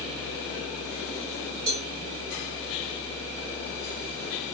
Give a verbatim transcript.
(no speech)